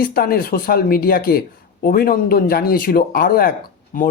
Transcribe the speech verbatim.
পাকিস্তানের সোশ্যাল মিডিয়াকে অভিনন্দন জানিয়েছিল আরও এক